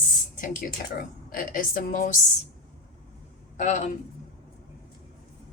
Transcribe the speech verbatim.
Thank you, Tarot. It's the most um,